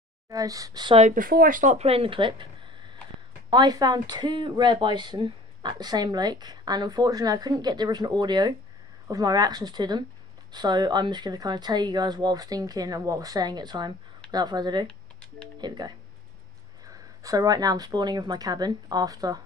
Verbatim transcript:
Guys, so before I start playing the clip, I found two rare bison at the same lake, and unfortunately I couldn't get the original audio of my reactions to them, so I'm just going to kind of tell you guys what I was thinking and what I was saying at the time. Without further ado, here we go. So right now I'm spawning with my cabin after